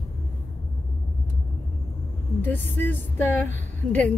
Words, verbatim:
This is the